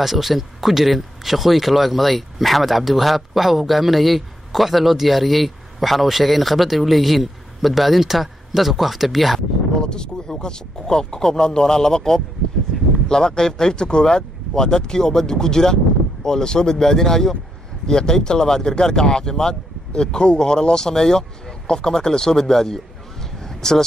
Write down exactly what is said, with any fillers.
uusan ku jirin shaqooyinka loo egmaday. Maxamed Cabdiwahaab waxa uu hogaaminayay kooxda loo diyaariyay waxaana uu sheegay in khibrad ay u leeyihiin badbaadinta dadka ku hafta biyaha. Dowladusku wuxuu ka koobnaan doonaa laba qoob laba qayb qaybta koowaad waa dadkii oo badda ku jira oo la soo badbaadinayo iyo qaybta labaad gargaarka caafimaad ee kowga hore loo sameeyo qofka marka la soo badbaadiyo.